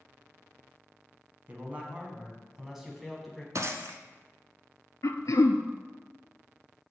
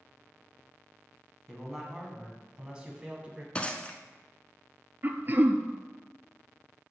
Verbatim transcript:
It will not harm her unless you fail to prepare.